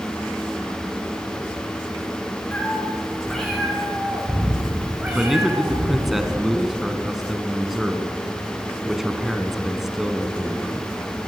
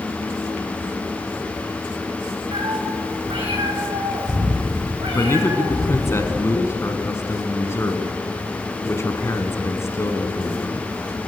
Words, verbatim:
But neither did the princess lose her of the reserve which her parents had instilled in her.